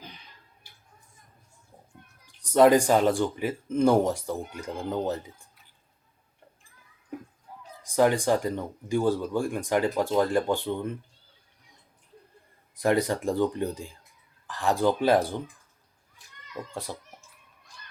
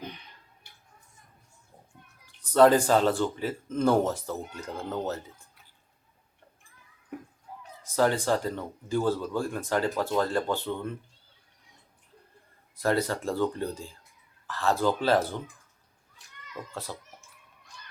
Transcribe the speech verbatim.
साडेसहाला झोपलेत, नऊ वाजता उठलेत. आता नऊ वाजलेत, साडेसहा ते नऊ दिवसभर बघितलं. साडेपाच वाजल्यापासून साडेसातला झोपले होते. हा झोपलाय अजून कसा